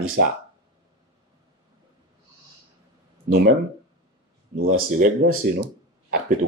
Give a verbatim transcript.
bisa. Nu mem, nu asi regla sino, ak pe tu